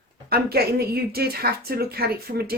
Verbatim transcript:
I'm getting that you did have to look at it from a